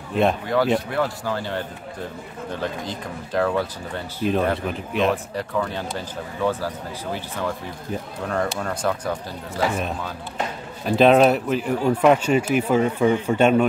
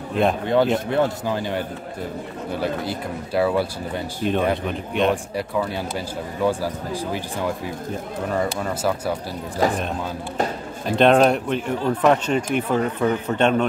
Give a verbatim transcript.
Yeah. We all just, yeah. we all just know anyway that the, the, like Ecom, Darragh Welch on the bench. You know he's going to, yeah. Loads, uh, Corney on the bench, like we've loads of lads on the bench, so we just know if we yeah. run our run our socks off, then there's less yeah. to come on. And Darragh, unfortunately for, for, for Darragh